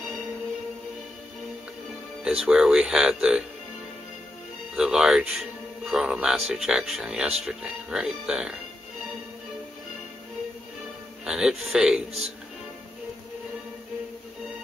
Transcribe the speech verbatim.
is where we had the the large coronal mass ejection yesterday, right there. And it fades.